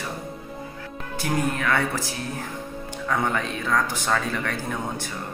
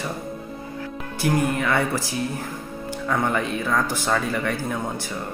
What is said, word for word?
तिमी आएपछि आमालाई रातो साडी लगाइदिन मन छ।